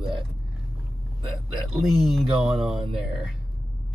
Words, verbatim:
that, that, that lean going on there.